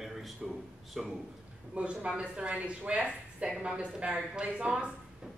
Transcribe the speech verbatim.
Elementary School. So moved. Motion by Mister Randy Schwest, second by Mister Barry Claisance.